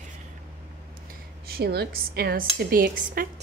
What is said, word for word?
She looks as to be expecting.